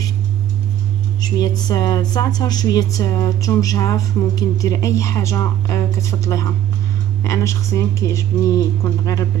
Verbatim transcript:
شويه زعتر، شويه توم جاف، ممكن ديري اي حاجه كتفضليها. انا شخصيا كيعجبني يكون غير